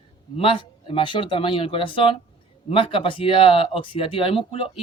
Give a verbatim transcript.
más, mayor tamaño del corazón, más capacidad oxidativa del músculo y